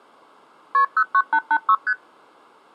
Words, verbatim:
(no speech)